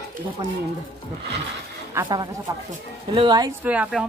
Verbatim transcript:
इधर पन्नी अंदर आता का सब आपको। हेलो गाइस, तो यहाँ पे हम